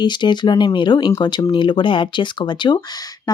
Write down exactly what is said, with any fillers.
ఈ స్టేజ్లోనే మీరు ఇంకొంచెం నీళ్ళు కూడా యాడ్ చేసుకోవచ్చు.